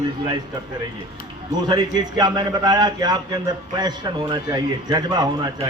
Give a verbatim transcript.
Visualise करते रहिए। दूसरी चीज क्या मैंने बताया कि आपके अंदर पैशन होना चाहिए, जज्बा होना चाहिए।